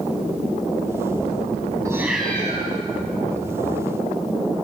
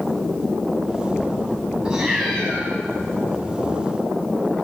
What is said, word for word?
(no speech)